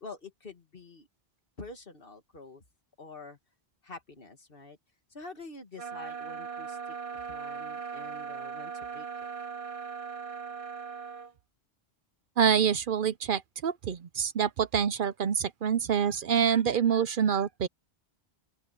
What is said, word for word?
well, it could be personal growth or happiness, right? So how do you decide when to stick a plan and uh, when to break it? I usually check two things: the potential consequences and the emotional pain.